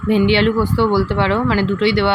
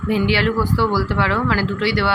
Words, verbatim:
ভেন্ডি আলু পোস্তও বলতে পারো, মানে দুটোই দেওয়া